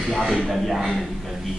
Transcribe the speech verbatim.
fiabe italiane di, di